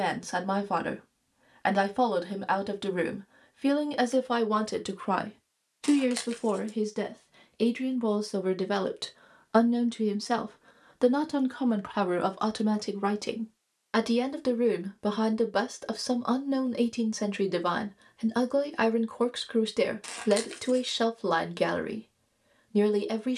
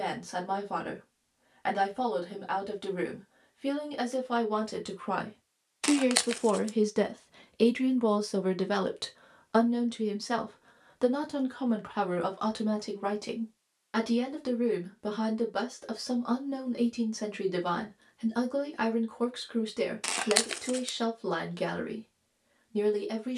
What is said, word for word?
"Then," said my father, and I followed him out of the room, feeling as if I wanted to cry. Two years before his death, Adrian Bolsover developed, unknown to himself, the not uncommon power of automatic writing. At the end of the room, behind the bust of some unknown eighteenth century divine, an ugly iron corkscrew stair led to a shelf-lined gallery. Nearly every